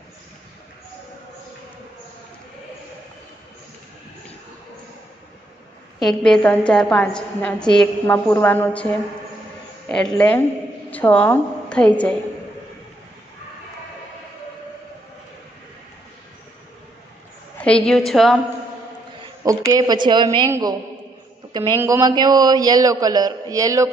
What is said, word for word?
એક બે ત્રણ ચાર પાંચ હજી એકમાં પૂરવાનું છે એટલે છ થઈ જાય. થઈ ગયું છ. ઓકે, પછી હવે મેંગો. તો કે મેંગોમાં કેવો યલો કલર યલો